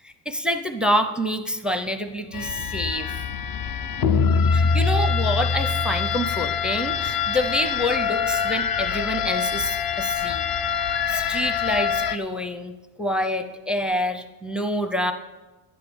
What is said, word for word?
It's like the dark makes vulnerability safe. You know what I find comforting? The way world looks when everyone else is asleep. Street lights glowing, quiet air, no rush.